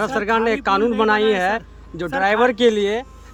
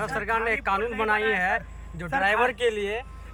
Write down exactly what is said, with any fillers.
सरकार ने एक कानून बनाई है जो ड्राइवर के लिए